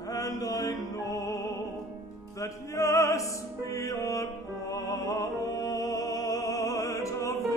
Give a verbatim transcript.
And I know that yes, we are part of